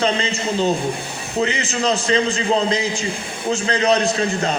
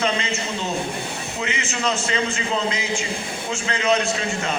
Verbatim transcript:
Juntamente com o Novo. Por isso nós temos igualmente os melhores candidatos.